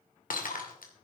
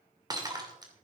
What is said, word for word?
(no speech)